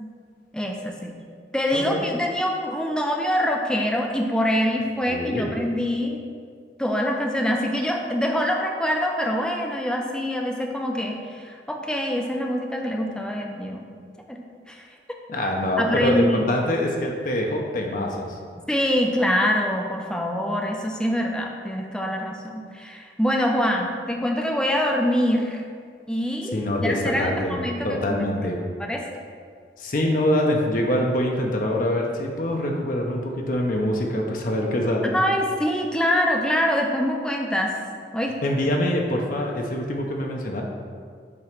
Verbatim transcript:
Eso sí. Te digo que yo tenía un, un novio rockero y por él fue que yo Sí. aprendí todas las canciones. Así que yo dejó los recuerdos, pero bueno, yo así a veces como que, ok, esa es la música que le gustaba a él. Y yo, chévere. Ah, no, pero lo Aprendí. importante es que él te dejó temazos. Sí, claro, por favor, eso sí es verdad, tienes toda la razón. Bueno, Juan, te cuento que voy a dormir y Sí, no, ya ya está será en otro tarde, momento que conversemos, ¿te totalmente. parece? Sí, no, dale. Yo igual voy a intentar ahora ver si puedo recuperar un poquito de mi música, pues a ver qué sale. Ay, sí, claro, claro, después me cuentas, ¿oíste? Envíame, por favor, ese último que me mencionaste.